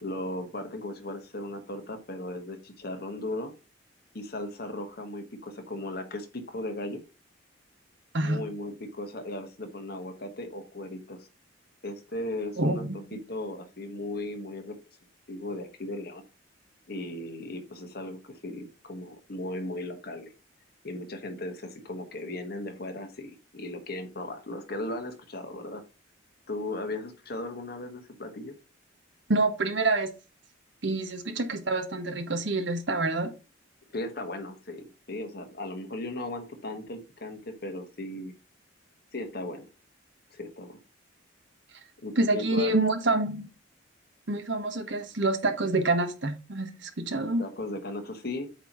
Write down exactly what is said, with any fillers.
Lo parten como si fuera a ser una torta, pero es de chicharrón duro y salsa roja muy picosa, como la que es pico de gallo. Muy, muy picosa. Y a veces le ponen aguacate o cueritos. Este es un antojito así muy, muy representativo de aquí de León. Y, y pues es algo que sí, como muy, muy local. Y mucha gente es así como que vienen de fuera así y lo quieren probar. Los que lo han escuchado, ¿verdad? ¿Tú habías escuchado alguna vez de ese platillo? No, primera vez. Y se escucha que está bastante rico. Sí, lo está, ¿verdad? Sí, está bueno, sí. Sí, o sea, a lo mejor yo no aguanto tanto el picante, pero sí, sí está bueno. Sí está bueno. Pues aquí muy, fam muy famoso que es los tacos de canasta. ¿Has escuchado? Tacos de canasta, sí.